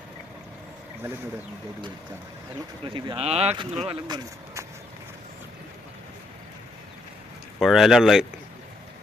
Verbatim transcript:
പുഴയിലുള്ള